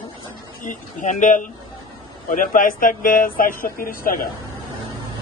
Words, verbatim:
Handle, ওটার price থাকবে চারশো তিরিশ টাকা।